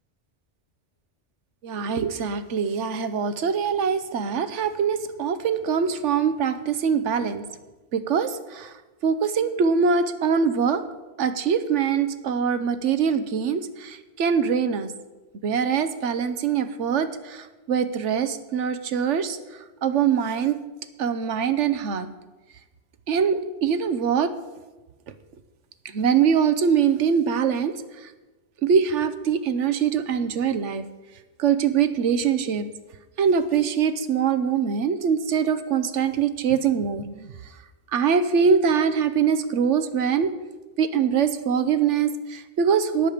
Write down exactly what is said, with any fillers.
Yeah, exactly. I have also realized that happiness often comes from practicing balance because focusing too much on work, achievements, or material gains can drain us, whereas balancing effort with rest nurtures our mind, uh, mind and heart. And you know what? When we also maintain balance, we have the energy to enjoy life, cultivate relationships, and appreciate small moments instead of constantly chasing more. I feel that happiness grows when we embrace forgiveness because